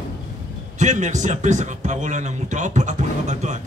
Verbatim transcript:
Dieu merci après sa parole à la moto.